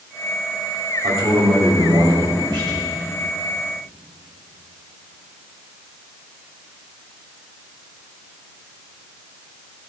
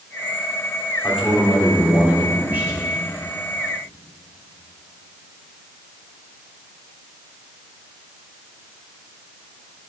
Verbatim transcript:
I told him I didn't want it used.